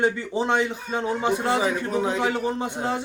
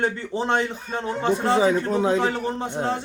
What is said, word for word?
bir on aylık falan olması lazım ki dokuz aylık olması lazım.